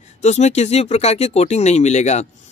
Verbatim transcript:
तो उसमें किसी भी प्रकार की कोटिंग नहीं मिलेगा।